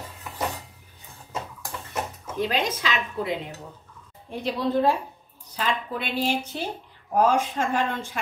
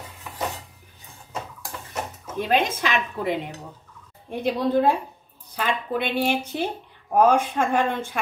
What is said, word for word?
এবারে সার্ভ করে নেব। এই যে বন্ধুরা, সার্ভ করে নিয়েছি। অসাধারণ